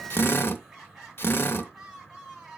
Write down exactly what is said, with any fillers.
(no speech)